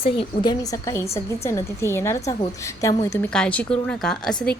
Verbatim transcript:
तसंही उद्या मी सकाळी सगळीच जण तिथे येणारच आहोत, त्यामुळे तुम्ही काळजी करू नका असं देखील